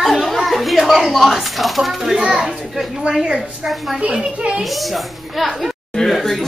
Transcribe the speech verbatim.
He all lost all three. You want to hear? Scratch my candy cane. Yeah.